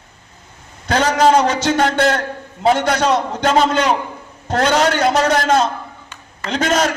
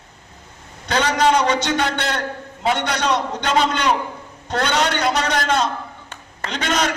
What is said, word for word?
తెలంగాణ వచ్చిందంటే మన దశ ఉద్యమంలో పోరాడి అమరుడైన ఎల్బీ